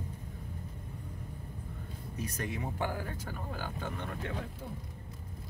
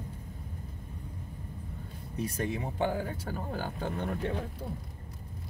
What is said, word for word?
Y seguimos para la derecha, ¿no? ¿Verdad? ¿Hasta dónde nos lleva esto?